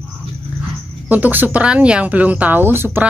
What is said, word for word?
Untuk superan yang belum tahu, superan